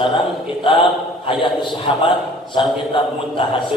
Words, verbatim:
Sarang kitab Hayatus Sahabat, sarang kitab Muntahasul